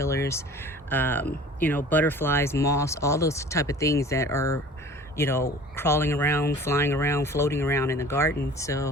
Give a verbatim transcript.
um, you know, butterflies, moths, all those type of things that are, you know, crawling around, flying around, floating around in the garden. So